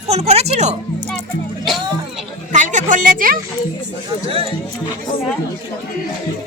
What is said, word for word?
phone করেছিল কালকে বললে যে